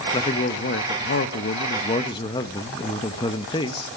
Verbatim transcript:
Nothing was worse, but powerful woman as large as her husband, and with a pleasant face,